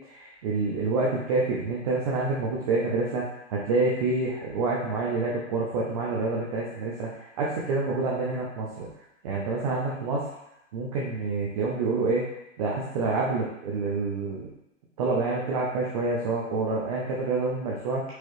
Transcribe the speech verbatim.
ال- الوقت الكافي ان انت مثلا عندك موجود في اي مدرسه، هتلاقي في وقت معين للعب الكوره، في وقت معين للرياضه اللي انت عايز تمارسها. عكس الكلام موجود عندنا هنا في مصر. يعني انت مثلا عندك في مصر ممكن تلاقيهم بيقولوا ايه، ده حصه الالعاب اللي ال- ال- الطلبه يعني بتلعب فيها شويه، سواء كوره ايا كانت الرياضه اللي هم بيمارسوها،